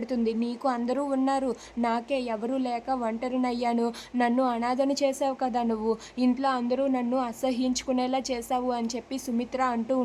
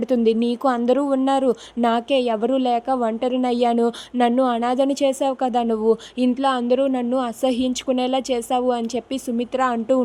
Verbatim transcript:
పెడుతుంది. నీకు అందరూ ఉన్నారు, నాకే ఎవరూ లేక ఒంటరినయ్యాను. నన్ను అనాథని చేసావు కదా నువ్వు, ఇంట్లో అందరూ నన్ను అసహ్యించుకునేలా చేశావు అని చెప్పి సుమిత్ర అంటూ